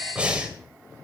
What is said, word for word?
(no speech)